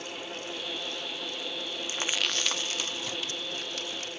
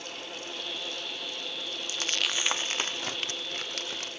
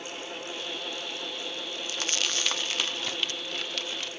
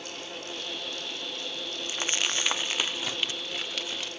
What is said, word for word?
(no speech)